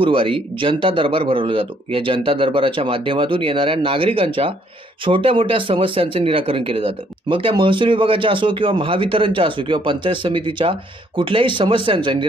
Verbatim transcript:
गुरुवारी जनता दरबार भरवला जातो। या जनता दरबाराच्या माध्यमातून येणाऱ्या नागरिकांच्या छोट्या मोठ्या समस्यांचे निराकरण केले जातं। मग त्या महसूल विभागाच्या असो किंवा महावितरणच्या असो किंवा पंचायत समितीच्या कुठल्याही समस्यांचे